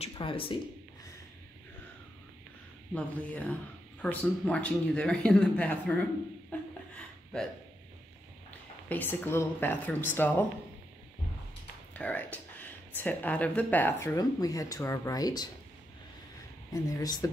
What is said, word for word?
your privacy. Lovely uh, person watching you there in the bathroom. But basic little bathroom stall. All right, let's head out of the bathroom. We head to our right, and there's the